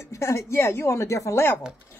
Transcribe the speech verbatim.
Yeah, you on a different level.